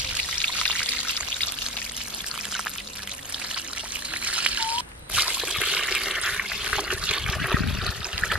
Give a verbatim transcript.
(no speech)